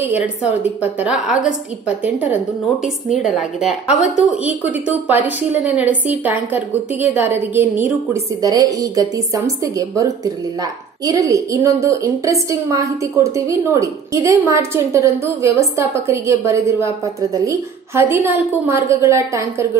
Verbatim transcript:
ಎರಡ್ ಸಾವಿರದ ಇಪ್ಪತ್ತರ ಆಗಸ್ಟ್ ಇಪ್ಪತ್ತೆಂಟರಂದು ನೋಟಿಸ್ ನೀಡಲಾಗಿದೆ. ಅವತ್ತು ಈ ಕುರಿತು ಪರಿಶೀಲನೆ ನಡೆಸಿ ಟ್ಯಾಂಕರ್ ಗುತ್ತಿಗೆದಾರರಿಗೆ ನೀರು ಕುಡಿಸಿದರೆ ಈ ಗತಿ ಸಂಸ್ಥೆಗೆ ಬರುತ್ತಿರಲಿಲ್ಲ. ಇರಲಿ, ಇನ್ನೊಂದು ಇಂಟ್ರೆಸ್ಟಿಂಗ್ ಮಾಹಿತಿ ಕೊಡ್ತೀವಿ ನೋಡಿ. ಇದೇ ಮಾರ್ಚ್ ಎಂಟರಂದು ವ್ಯವಸ್ಥಾಪಕರಿಗೆ ಬರೆದಿರುವ ಪತ್ರದಲ್ಲಿ ಹದಿನಾಲ್ಕು ಮಾರ್ಗಗಳ ಟ್ಯಾಂಕರ್ಗಳು